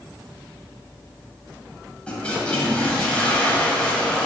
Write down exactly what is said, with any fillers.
(no speech)